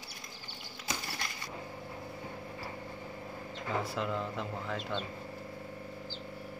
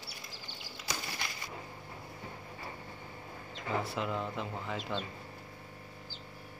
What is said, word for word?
và sau đó tầm khoảng hai tuần